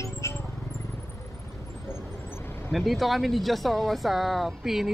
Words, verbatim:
Nandito kami ni Joshua sa Phoenix